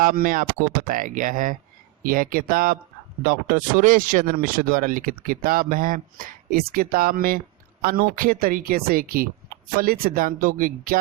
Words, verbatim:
किताब में आपको बताया गया है। यह किताब डॉक्टर सुरेश चंद्र मिश्र द्वारा लिखित किताब है। इस किताब में अनोखे तरीके से की फलित सिद्धांतों के